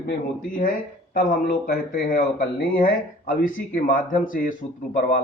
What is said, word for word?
में होती है तब हम लोग कहते हैं अवकलनीय है। अब इसी के माध्यम से ये सूत्र ऊपर वाला